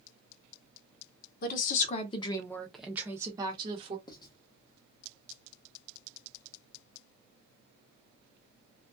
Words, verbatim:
Let us describe the dream work and trace it back to the four